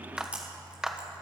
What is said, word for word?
(no speech)